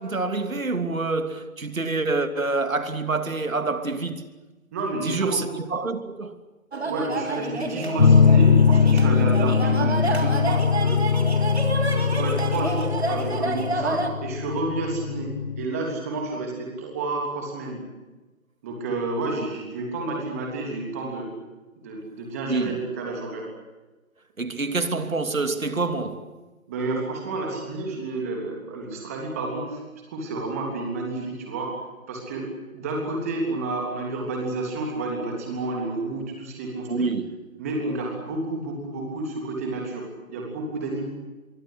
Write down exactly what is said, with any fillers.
t'es arrivé ou euh, tu t'es euh, acclimaté, adapté vite? Non, mais dix jours, c'était pas peu pour toi? Ouais, je suis resté dix jours à Sydney, je suis allé à et je suis revenu à Sydney. Et là, justement, je suis resté trois, trois semaines. Donc, euh, ouais, j'ai eu le temps de m'acclimater, j'ai eu le temps de, de, de bien gérer le décalage horaire. Et, et qu'est-ce que t'en penses? C'était comment? Ben, franchement, la Sydney, l'Australie, pardon, je trouve que c'est vraiment un pays magnifique, tu vois. Parce que d'un côté, on a, on a l'urbanisation, tu vois, les bâtiments, les routes, tout ce qui est construit. Oui. Mais on garde beaucoup, beaucoup, beaucoup de ce côté nature. Il y a beaucoup d'animaux.